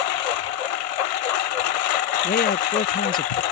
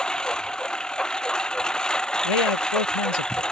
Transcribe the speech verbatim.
A I four times a